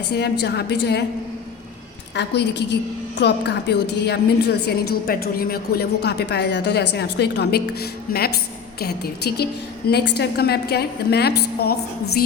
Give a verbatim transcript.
ऐसे में आप जहाँ पे जो है आपको ये देखिए कि क्रॉप कहाँ पे होती है या मिनरल्स यानी जो पेट्रोलियम या कोल है वो कहाँ पे पाया जाता है, तो ऐसे में आपको इकोनॉमिक मैप्स कहते हैं। ठीक है, नेक्स्ट टाइप का मैप क्या है, द मैप्स ऑफ